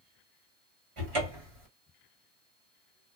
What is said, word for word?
(no speech)